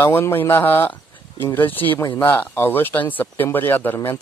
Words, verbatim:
श्रावण महिना हा इंग्रजी महिना ऑगस्ट आणि सप्टेंबर या दरम्यान